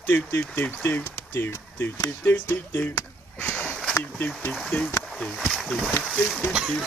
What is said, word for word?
Do do do do do do do do do do do do do do do do do do do.